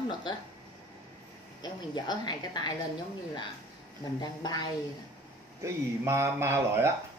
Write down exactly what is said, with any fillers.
nực á, cái mình dở hai cái tay lên giống như là mình đang bay. Cái gì ma ma lợi á?